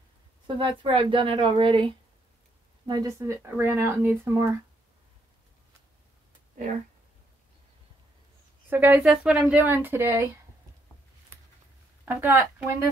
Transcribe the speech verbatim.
So that's where I've done it already. And I just ran out and need some more there. So guys, that's what I'm doing today. I've got window